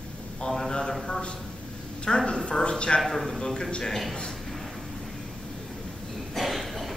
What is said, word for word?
on another person. Turn to the first chapter of the book of James.